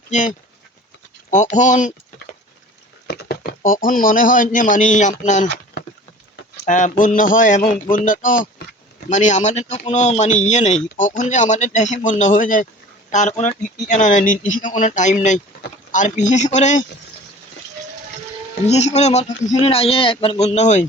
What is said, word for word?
যে এখন এখন মনে হয় যে মানে আপনার বন্যা হয় এবং বন্যা তো মানে আমাদের তো কোনো মানে ইয়ে নেই, কখন যে আমাদের দেশে বন্যা হয়ে যায় তার কোনো ঠিক ঠিকানা নেই, নির্দিষ্ট কোনো টাইম নেই। আর বিশেষ করে বিশেষ করে গত কিছুদিন আগে একবার বন্যা হয়,